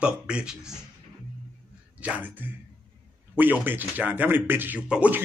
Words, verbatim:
Fuck bitches. Jonathan. Where your bitches, Jonathan? How many bitches you fuck? What you